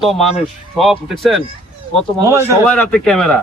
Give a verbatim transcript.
মানুষ সব দেখছেন, কত মানুষ, সবাই রাতে ক্যামেরা।